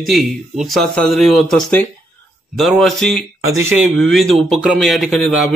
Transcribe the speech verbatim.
ती उत्साहात साजरी होत असते। दरवर्षी अतिशय विविध उपक्रम या ठिकाणी राबवले